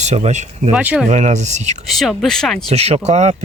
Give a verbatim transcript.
Все, бач? Бачили? Двойна засічка. Все, без шансів. Це щока.